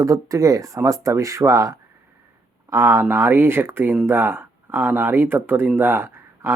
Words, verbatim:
ಜೊತೆಗೆ ಸಮಸ್ತ ವಿಶ್ವ ಆ ನಾರಿ ಶಕ್ತಿಯಿಂದ, ಆ ನಾರಿ ತತ್ವದಿಂದ